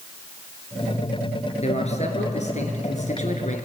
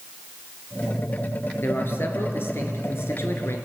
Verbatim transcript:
There are several escape scheduled races.